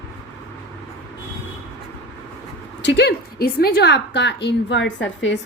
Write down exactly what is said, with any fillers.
ठीक है। इसमें जो आपका इनवर्ट सरफेस